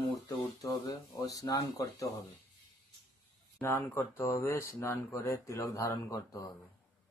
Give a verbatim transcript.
মুহূর্তে উঠতে হবে ও স্নান করতে হবে। স্নান করতে হবে, স্নান করে তিলক ধারণ করতে হবে।